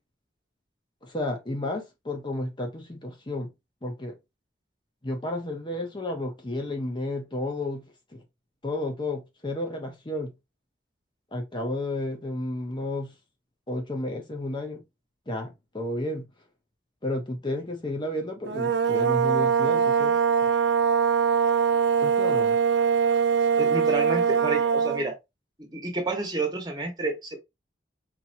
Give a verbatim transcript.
O sea, y más por cómo está tu situación, porque yo para hacer de eso la bloqueé, la eliminé todo, este, todo, todo, cero relación. Al cabo de, de unos ocho meses, un año, ya, todo bien. Pero tú tienes que seguirla viendo porque tú ya no es universidad, entonces, ¿por qué no? Eh, Literalmente, marica, o sea, mira, ¿y, y qué pasa si el otro semestre se-